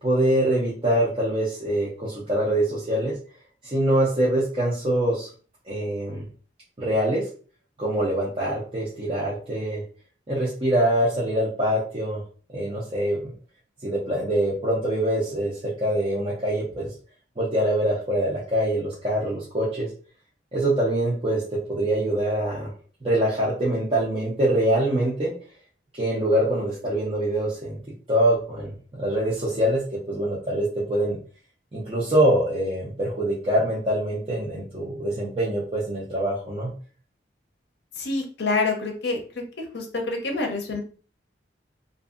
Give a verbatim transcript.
poder evitar tal vez, eh, consultar las redes sociales, sino hacer descansos, em, reales, como levantarte, estirarte, eh, respirar, salir al patio, eh, no sé, si de pla de pronto vives, eh, cerca de una calle, pues, voltear a ver afuera de la calle, los carros, los coches. Eso también, pues, te podría ayudar a relajarte mentalmente, realmente, que en lugar, bueno, de estar viendo videos en TikTok o en las redes sociales que, pues, bueno, tal vez te pueden incluso, eh, perjudicar mentalmente en en tu desempeño, pues, en el trabajo, ¿no? Sí, claro, creo que creo que justo, creo que me resuel